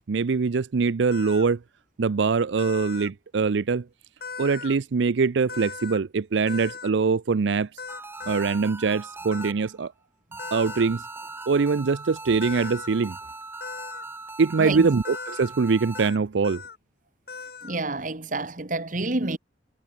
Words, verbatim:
Maybe we just need to lower the bar a, lit, a little, or at least make it uh, flexible. A plan that's allow for naps, uh, random chats, spontaneous uh, outings, or even just uh, staring at the ceiling. It might be the Ex- most successful weekend plan of all. yeah, exactly. That really makes